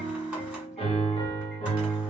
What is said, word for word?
(no speech)